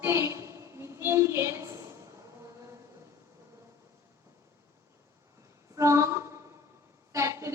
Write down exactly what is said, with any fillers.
Sí, methane gas from factory